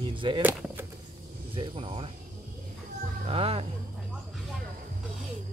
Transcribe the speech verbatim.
Nhìn rễ này, rễ của nó này. Đấy.